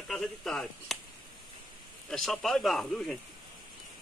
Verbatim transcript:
Casa de Tarde. É só pau e barro, viu, gente?